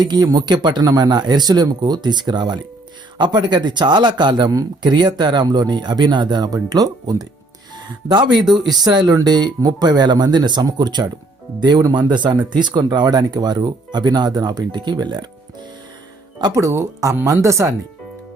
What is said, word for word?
తిరిగి ముఖ్య పట్టణమైన యెరూషలేముకు తీసుకురావాలి. అప్పటికది చాలా కాలం కిర్యతయారీంలోని అబీనాదాబు ఇంట్లో ఉంది. దావీదు ఇశ్రాయేలు నుండి ముప్పై వేల మందిని సమకూర్చాడు. దేవుని మందసాన్ని తీసుకొని రావడానికి వారు అబీనాదాబు ఇంటికి వెళ్ళారు. అప్పుడు ఆ మందసాన్ని